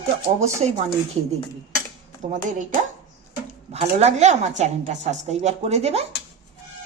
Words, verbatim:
অবশ্যই বানিয়ে খেয়ে দেখবে। তোমাদের এইটা ভালো লাগলে আমার চ্যানেলটা সাবস্ক্রাইব করে দেবে।